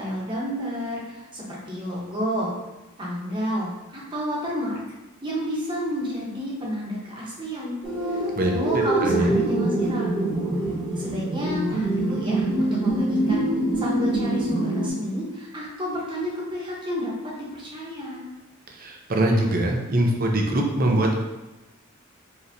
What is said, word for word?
style gambar seperti logo, tanggal, atau watermark yang bisa menjadi penanda keaslian. Banyak Lalu juga kalau perannya. seandainya masih ragu, sebaiknya tahan dulu ya untuk membagikan sambil cari sumber resmi atau bertanya ke pihak yang dapat dipercaya. Pernah juga info di grup membuat